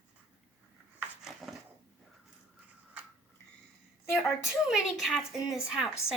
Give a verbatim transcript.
There are too many cats in this house.